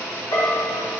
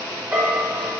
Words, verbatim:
(no speech)